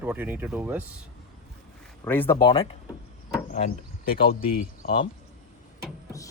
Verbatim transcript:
what you need to do is raise the bonnet and take out the arm.